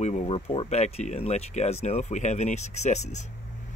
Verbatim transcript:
We will report back to you and let you guys know if we have any successes.